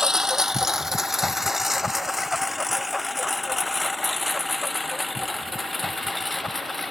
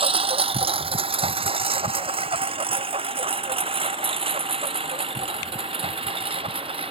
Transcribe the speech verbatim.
(no speech)